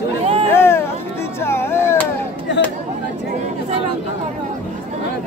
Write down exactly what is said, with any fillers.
Eh, aku tidak. Eh. Saya bangga.